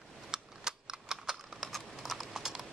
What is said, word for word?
(no speech)